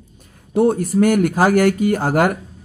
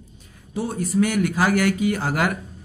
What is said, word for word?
तो इसमें लिखा गया है कि अगर